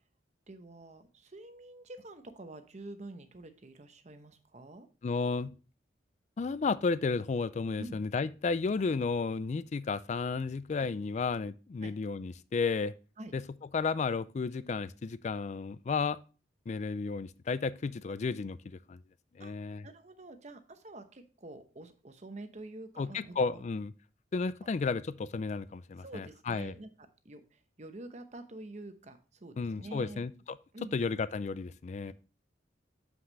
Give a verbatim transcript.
では、睡眠時間とかは十分に取れていらっしゃいますか？あの、まあまあ取れてる方だと思うんでうん。すよね。だいたい夜のにじかさんじくらいには、ねはい。寝るようにして、で、はい。そこからまあろくじかん、しちじかんは寝れるようにして、だいたいくじとかじゅうじに起きる感じですあ、なね。るほど。じゃあ、朝は結構おそ遅めというか、そう、結構、ななんかうん、普通の方に比べちょっと遅めなのかもしれまそうでせん。すね。はい。なんか、よ夜型というか、そううん、ですね。そうですね。ちょっとちょっとうん。夜型によりですね。